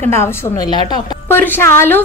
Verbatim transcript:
ആവശ്യമൊന്നുമില്ല കേട്ടോ. അപ്പൊ ഒരു ഷാലോ